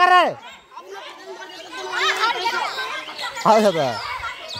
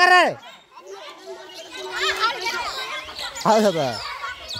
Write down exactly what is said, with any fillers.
अरे हाँ दादा